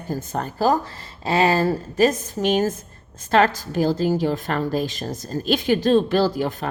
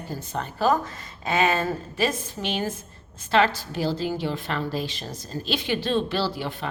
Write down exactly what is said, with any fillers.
second cycle, and this means start building your foundations. And if you do build your foundations,